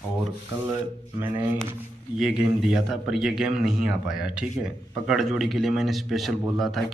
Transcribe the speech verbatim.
और कल मैंने ये गेम दिया था पर ये गेम नहीं आ पाया, ठीक है। पकड़ जोड़ी के लिए मैंने स्पेशल बोला था